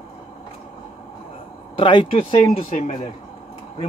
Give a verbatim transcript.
try to same to same method.